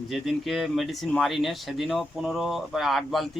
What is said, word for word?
যেদিনকে মেডিসিন মারি নে সেদিনও পনেরো আট বালতি